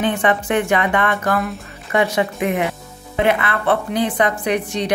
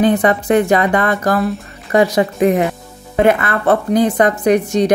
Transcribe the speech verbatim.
अपने हिसाब से ज़्यादा कम कर सकते हैं और आप अपने हिसाब से जीरा